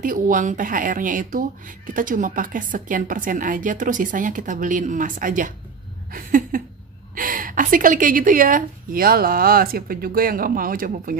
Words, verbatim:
Nanti uang T H R-nya itu kita cuma pakai sekian persen aja, terus sisanya kita beliin emas aja. Asik kali kayak gitu ya. Iyalah, siapa juga yang gak mau coba punya